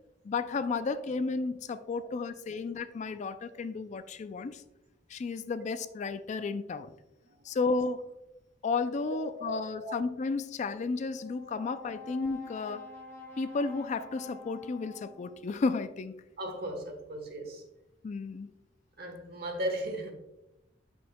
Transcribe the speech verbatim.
But her mother came in support to her, saying that my daughter can do what she wants. She is the best writer in town. So, although uh, sometimes challenges do come up, I think uh, people who have to support you will support you. I think. Of course, of course, yes. Hmm. And mother